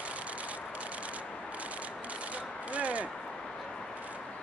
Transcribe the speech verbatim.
네.